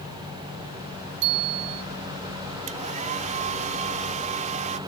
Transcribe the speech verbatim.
(no speech)